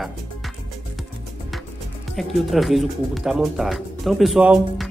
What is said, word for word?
Aqui outra vez o cubo está montado. Então, pessoal,